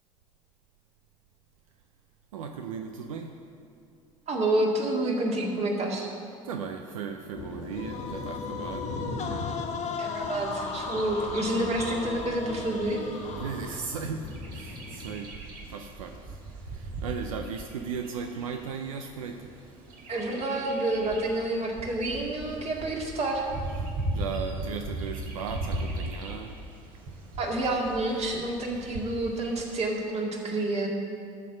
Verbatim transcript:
Olá Carolina, tudo bem? Alô, tudo e contigo, como é que estás? Está bem, foi, foi bom o dia, já está a acabar. É verdade, fogo. Mas ainda parece que tem tanta coisa para fazer. Eh, Sei, sei, faz parte. Olha, já viste que o dia dezoito de maio está aí à espreita. É verdade, agora tenho ali marcadinho que é para ir votar. Já tiveste a ver os debates, a acompanhar. Ah, vi alguns, não tenho tido tanto tempo quanto queria.